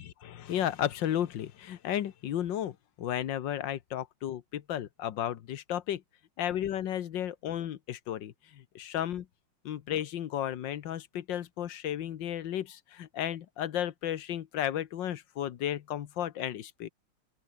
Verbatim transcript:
Yeah, absolutely. And you know, whenever I talk to people about this topic, everyone has their own story. Some mm, praising government hospitals for saving their lives, and other praising private ones for their comfort and speed.